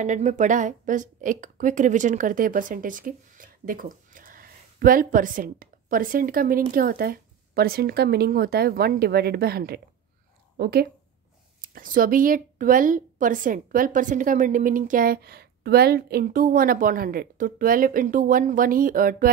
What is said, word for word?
Standard में पढ़ा है, बस एक क्विक रिवीजन करते हैं परसेंटेज की। देखो ट्वेल्व परसेंट, परसेंट का मीनिंग क्या होता है? परसेंट का मीनिंग होता है one divided by hundred. Okay, सो अभी ये ट्वेल्व परसेंट, ट्वेल्व परसेंट का मीनिंग क्या है? Twelve into one upon hundred. तो ट्वेल्व इंटू वन वन ही ट्वेल्व